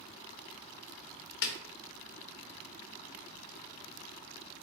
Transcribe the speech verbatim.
(no speech)